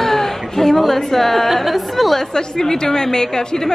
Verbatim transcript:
Hey Melissa, this is Melissa. She's gonna be doing my makeup. She did my